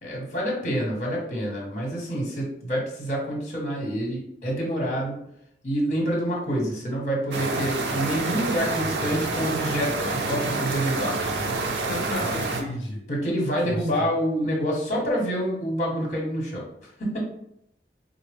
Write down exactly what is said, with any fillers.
É, vale a pena, vale a pena. Mas assim, você vai precisar condicionar ele, é demorado. E lembra de uma coisa, você não vai poder ter nenhum lugar distante com objetos que possam ser derrubados. Entendi. Porque ele vai Nossa. derrubar o negócio só para ver o, o bagulho caindo no chão.